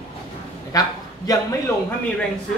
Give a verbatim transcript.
นะครับยังไม่ลงถ้ามีแรงซื้อ